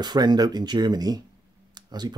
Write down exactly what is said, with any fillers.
a friend out in Germany, has he